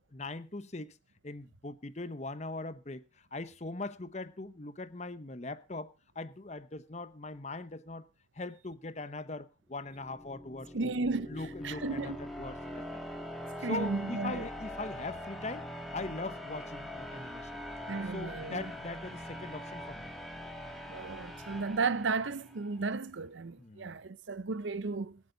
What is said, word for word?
nine to six, in bo- between one hour of break, I so much look at to look at my laptop. I do I does not My mind does not help to get another one and a half or two hours to Screen. look look another two hours in the screen. So if i Screen. if I have free time, I love watching uh, animation. So Animated. that that was the second option for me. Oh, so that, that that is that is good. I mean, Hmm. yeah, it's a good way to